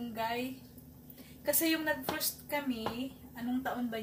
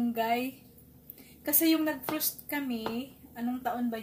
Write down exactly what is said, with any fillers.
Guys, kasi yung nag-first kami, anong taon ba